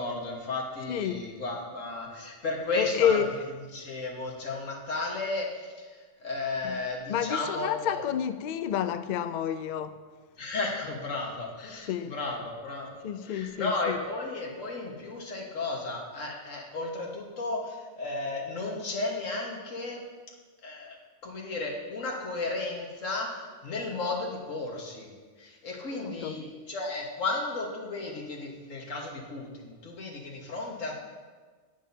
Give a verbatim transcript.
Infatti, sì. Guarda, per questo e, dicevo, c'è un Natale, eh, diciamo... Ma dissonanza cognitiva la chiamo io. Ecco, bravo, sì. bravo, bravo. Sì, sì, sì, no, sì. E, poi, e poi in più sai cosa? Eh, eh, oltretutto eh, non c'è neanche, eh, come dire, una coerenza nel modo di porsi. E quindi, cioè, quando tu vedi che, di, nel caso di Putin, tu vedi che di fronte a